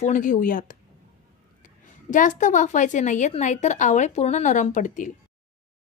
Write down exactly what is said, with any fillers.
पुण घेऊयात. जास्त वाफवायचे नाहीयेत, नाहीतर आवळे पूर्ण नरम पडतील.